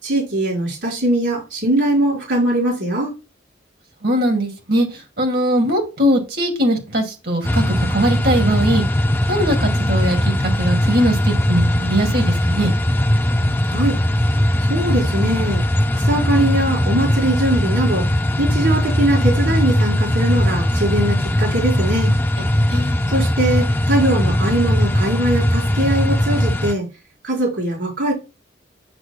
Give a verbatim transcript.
地域への親しみや信頼も深まりますよ。そうなんですね。あの、もっと地域の人たちと深く関わりたい場合、どんな活動やきっかけが次のステップになりやすいですかね？はい、そうですね。草刈りやお祭り準備など、日常的な手伝いに参加するのが自然なきっかけですね。そして、作業の合間の会話や助け合いを通じて、家族や若い